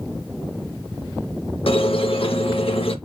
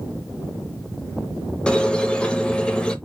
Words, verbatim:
(no speech)